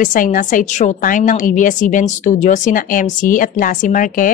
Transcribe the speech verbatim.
Resign na sa It's Showtime ng A B S C B N Studios sina M C at Lassie Marquez